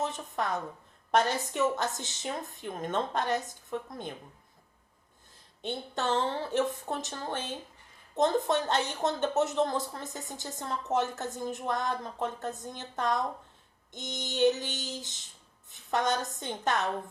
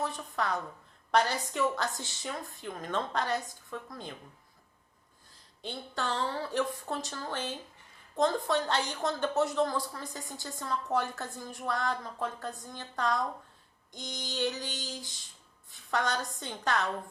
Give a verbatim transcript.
hoje eu falo, parece que eu assisti um filme, não parece que foi comigo. Então, eu continuei. Quando foi, aí, quando, depois do almoço, comecei a sentir assim, uma cólicazinha enjoada, uma cólicazinha e tal. E eles falaram assim, tá,